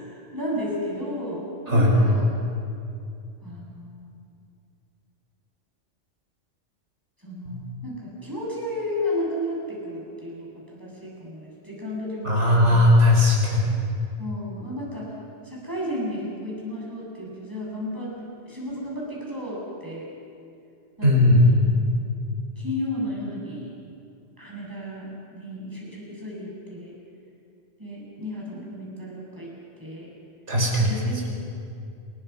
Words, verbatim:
なんですけど、はい。あの、その、なんか気持ちがなくなってくるっていうのが正しいかもです。時間とともにこああ、確かに。う、うん、あ、なんか社会人にこう行きましょうって言うと、じゃあ頑張って週末頑張っていくぞってなうのに、ん。金曜の夜に羽田にしし急いで行って、で、にはくみっかでどっか行って、確かに。で、せ